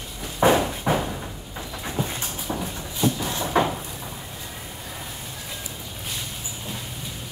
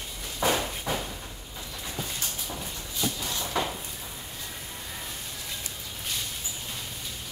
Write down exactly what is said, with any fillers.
(no speech)